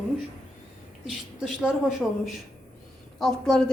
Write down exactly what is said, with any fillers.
olmuş. Dış, dışları hoş olmuş. Altları